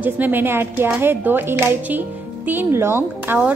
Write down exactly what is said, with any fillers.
जिसमें मैंने ऐड किया है दो इलायची, तीन लौंग और